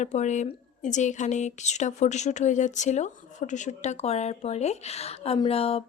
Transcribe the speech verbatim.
তারপরে যে এখানে কিছুটা ফটোশ্যুট হয়ে যাচ্ছিলো, ফটোশ্যুটটা করার পরে আমরা